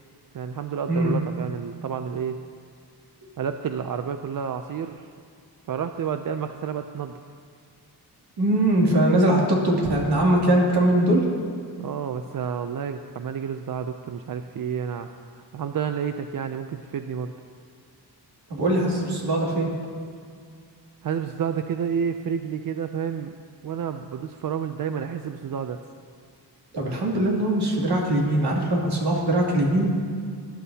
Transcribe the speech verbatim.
يعني الحمد لله قدر الله. طب يعني طبعا الايه قلبت العربيه كلها عصير، فرحت بعد كده المغسله بقت تنضف. امم فنازل على التوك توك بتاع ابن عمك يعني تكمل من دول. اه بس والله عمال يجي له صداع يا دكتور مش عارف في ايه. انا الحمد لله لقيتك يعني ممكن تفيدني برضه. طب قول لي حاسس بالصداع ده فين؟ حاسس بالصداع ده كده ايه في رجلي كده فاهم، وانا بدوس فرامل دايما احس بالصداع ده. طب الحمد لله ان هو مش في دراعك اليمين، عارف لما الصداع في دراعك اليمين